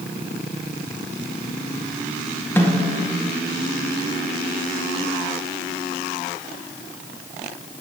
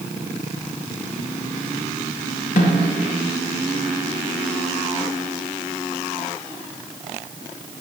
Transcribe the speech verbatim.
(no speech)